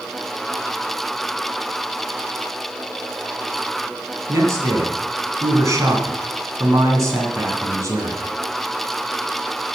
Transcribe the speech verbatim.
Next day, we were shopping for Maya sat back in Missouri.